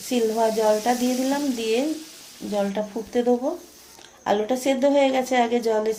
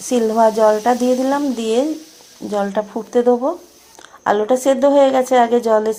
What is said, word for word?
Seal হওয়া জলটা দিয়ে দিলাম, দিয়ে জলটা ফুটতে দেবো। আলুটা সেদ্ধ হয়ে গেছে আগে জলে